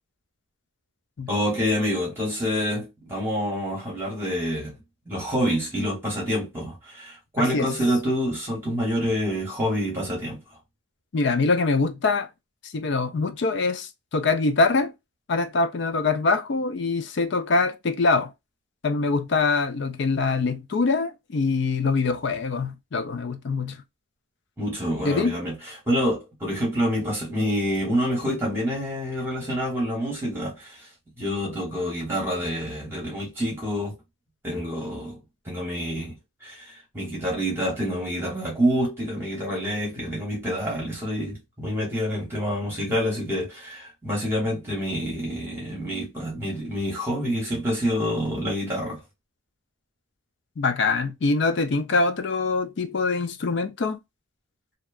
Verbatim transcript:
Ok, amigo, entonces vamos a hablar de los hobbies y los pasatiempos. ¿Cuáles Así consideras es. tú son tus mayores hobbies y pasatiempos? Mira, a mí lo que me gusta, sí, pero mucho es tocar guitarra. Ahora estaba aprendiendo a tocar bajo y sé tocar teclado. También me gusta lo que es la lectura y los videojuegos. Loco, me gustan mucho. Mucho, ¿Y a bueno, a mí ti? también. Bueno, por ejemplo, mi, pas- mi, uno de mis hobbies también es relacionado con la música. Yo toco guitarra de- desde muy chico, tengo, tengo mi, mis guitarritas, tengo mi guitarra acústica, mi guitarra eléctrica, tengo mis pedales, soy muy metido en el tema musical, así que básicamente mi, mi, pa- mi, mi hobby siempre ha sido la guitarra. Bacán. ¿Y no te tinca otro tipo de instrumento?